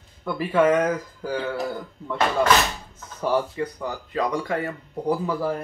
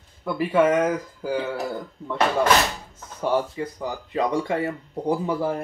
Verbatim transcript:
अभी खाया है माशाल्लाह साग के साथ चावल खाए हैं, बहुत मज़ा आया।